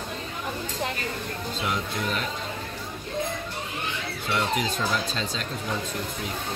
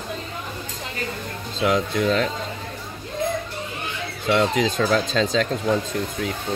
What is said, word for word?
So I'll do that. So I'll do this for about ten seconds. One, two, three, four.